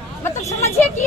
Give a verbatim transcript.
मतलब समझिए कि